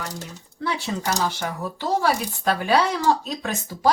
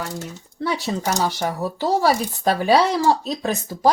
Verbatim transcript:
Начинка наша готова, відставляємо і приступаємо